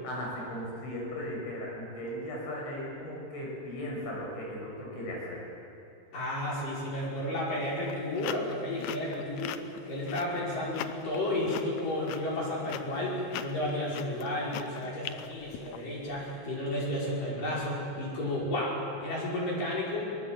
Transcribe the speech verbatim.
Ajá, se siempre dijera, como que él ya sabe, él como que piensa lo que el otro quiere hacer. Ah, sí, sí, me acuerdo la pelea que tuvo, la pelea que tuvo, que él estaba pensando todo y supo lo que iba a pasar tal cual, dónde va a tirar su rival, se agacha aquí, hacia la derecha, tiene una desviación del brazo, y como, wow, era súper mecánico.